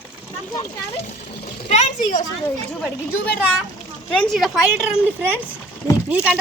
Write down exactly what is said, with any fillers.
friends ఇగో చూపెడికి చూపెడరా friends ఇక్కడ five litre ఉంది friends మీకంటే